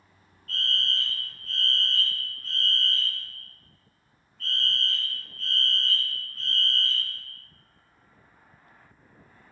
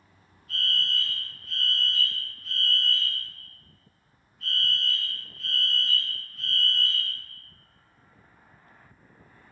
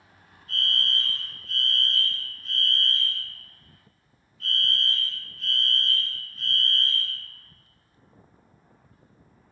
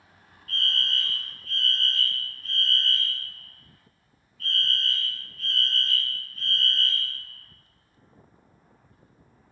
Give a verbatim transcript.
(no speech)